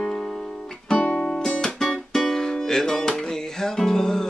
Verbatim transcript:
It only happened